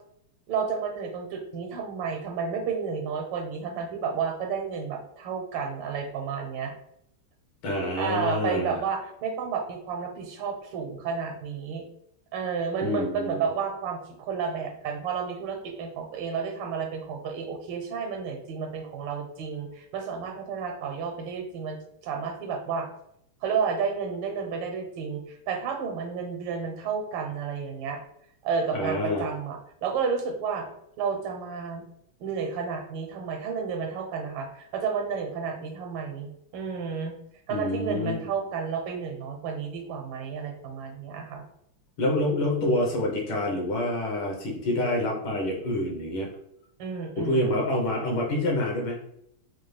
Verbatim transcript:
เราจะมาเหนื่อยตรงจุดนี้ทำไม ทำไมไม่ไปเหนื่อยน้อยกว่านี้ ทั้ง ๆ ที่แบบว่าก็ได้เงินแบบเท่ากัน อะไรประมาณเนี้ย อือา ไปแบบว่าม ไม่ต้องแบบมีความรับผิดชอบสูงขนาดนี้ เออ มัอืน มันเป็นเหมือนแบบม ว่าความคิดคนละแบบกัน พอเรามีธุรกิจเป็นของตัวเอง เราได้ทำอะไรเป็นของตัวเอง โอเค ใช่ มันเหนื่อยจริง มันเป็นของเราจริง มันสามารถพัฒนาต่อยอดไปได้จริง มันสามารถที่แบบว่า เขาเรียกว่าอะไร ได้เงิน ได้เงินไปได้ด้วยจริง แต่ถ้าเผื่อมันเงินเดือนมันเท่ากัน อะไรอย่างเงี้ย เอ่อ กับองานประจา ำอะ เราก็เลยรู้สึกว่า เราจะมาเหนื่อยขนาดนี้ทำไม ถ้าเงินเดือนมันเท่ากันนะคะ เราจะมาเหนื่อยขนาดนี้ทำไม อืม ทอืั้ง ๆ ที่เงินมันเท่าม กัน เราไปเหนื่อยน้อยกว่านี้ดีกว่าไหม อะไรประมาณเนี้ยอะค่ะ แล้ว แล้ว แล้วตัวสวัสดิการ หรือว่าสิ่งที่ได้รับมาอย่างอื่น อย่างเงี้ย อืคุณอุ้ยเอาม ๆ า เอามา เอามาพิจารณาด้วยไหม?